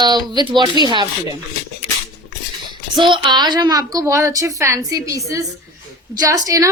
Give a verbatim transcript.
with what we have today. So आज हम आपको बहुत अच्छे फैंसी पीसेस जस्ट इन